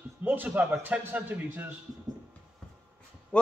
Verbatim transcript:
multiplied by ten centimeters.